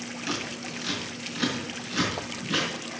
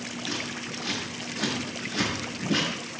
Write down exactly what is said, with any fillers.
(no speech)